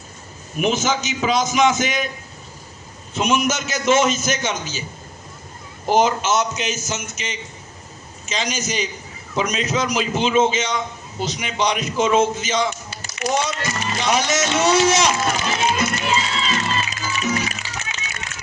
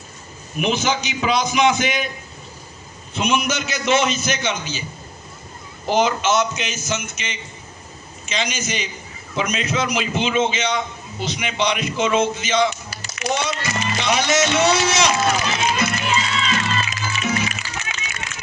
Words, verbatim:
मूसा की प्रार्थना से समुंदर के दो हिस्से कर दिए और आपके इस संत के कहने से परमेश्वर मजबूर हो गया, उसने बारिश को रोक दिया और हालेलुया।